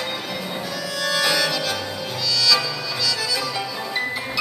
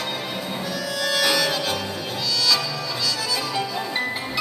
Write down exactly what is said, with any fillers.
(no speech)